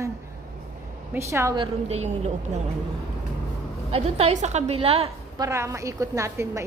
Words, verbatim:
May shower room din yung loob ng ano. Ah, doon tayo sa kabila para maikot natin.